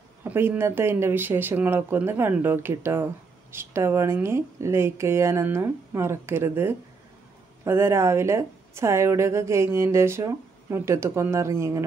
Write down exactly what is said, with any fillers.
അപ്പോൾ ഇന്നത്തെ എൻ്റെ വിശേഷങ്ങളൊക്കെ ഒന്ന് കണ്ടോക്കിട്ടോ. ഇഷ്ടമാണെങ്കിൽ ലൈക്ക് ചെയ്യാനൊന്നും മറക്കരുത്. അപ്പോൾ അത് രാവിലെ ചായ കുടിയൊക്കെ കഴിഞ്ഞതിന് ശേഷം മുറ്റത്തൊക്കെ ഒന്ന് ഇറങ്ങി ഇങ്ങനെ